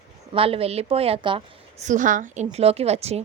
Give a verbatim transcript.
వాళ్ళు వెళ్ళిపోయాక సుహా ఇంట్లోకి వచ్చి